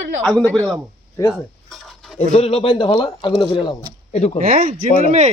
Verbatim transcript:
আগুনে পুড়ে লামু ঠিক আছে এই দড়ি লো বাইন্দা ফেলা আগুনে পুড়ে লামু এটুকু হ্যাঁ জিনের মেয়ে